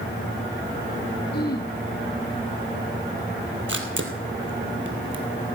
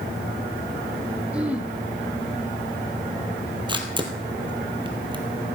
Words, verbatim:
(no speech)